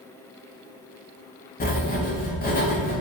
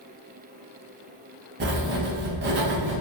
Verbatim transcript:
(no speech)